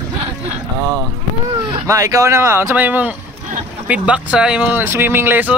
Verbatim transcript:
Oh. Ma, ikaw na ma. Unsa may imong feedback sa imong swimming lesson?